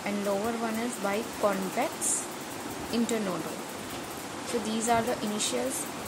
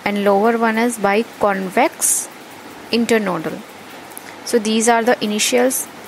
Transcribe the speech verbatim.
and lower one is biconvex internodal. So these are the initials